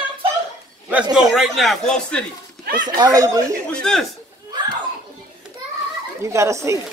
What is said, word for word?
Let's go right now. Glow City. What's the L A B? What's this? You gotta see.